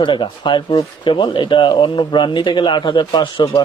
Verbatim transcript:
টাকা fire proof কেবল। এটা অন্য ব্র্যান্ড নিতে গেলে আট হাজার পাঁচশো বা